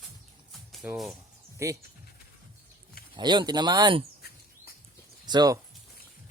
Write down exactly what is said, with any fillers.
So, okay. Ayun, tinamaan. So,